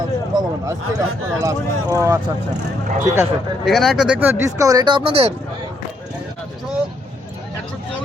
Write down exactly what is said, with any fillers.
ও আচ্ছা আচ্ছা ঠিক আছে। এখানে একটা দেখতে ডিসকভার, এটা আপনাদের